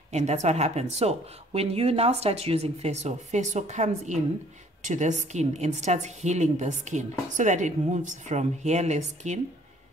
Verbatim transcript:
And that's what happens. So when you now start using Feso, Feso comes in to the skin and starts healing the skin so that it moves from hairless skin